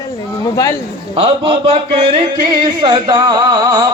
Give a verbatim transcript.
mobile Abu बकर की सदा